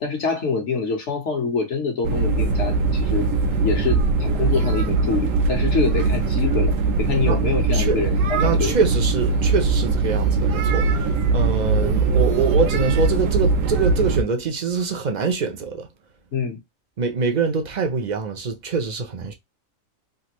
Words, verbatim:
但是家庭稳定了，就双方如果真的都很稳定的家庭，其实也是他工作上的一种助力。但是这个得看机会了，得看你有没有这样一个人。那确实是，确实是这个样子的，没错。呃，我我我只能说，这个这个这个这个选择题其实是很难选择的。嗯，每每个人都太不一样了，是确实是很难